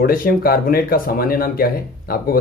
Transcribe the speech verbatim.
Potassium carbonate का सामान्य नाम क्या है? आपको